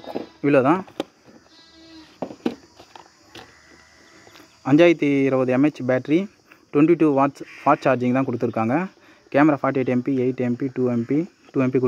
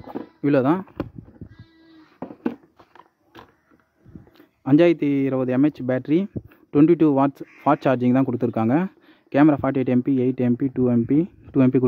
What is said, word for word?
இவ்வளோதான். அஞ்சாயிரத்தி இருபது mAh battery, twenty two watts fast charging தான் கொடுத்துருக்காங்க. Camera forty eight MP, eight MP, two MP two MP